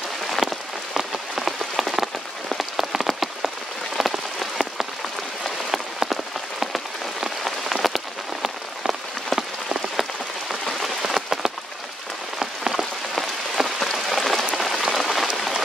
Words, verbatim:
(no speech)